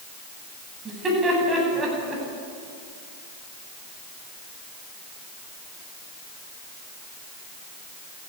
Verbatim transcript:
(no speech)